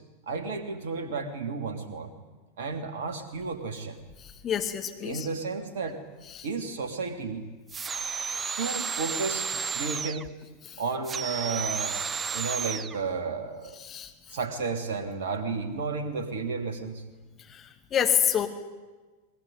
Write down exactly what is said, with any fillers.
I'd like to throw it back to you once more and ask you a question Yes, yes, in the please. sense that is society too focused, do you think, on uh, you know like uh, success, and are we ignoring the failure lessons? Yes, so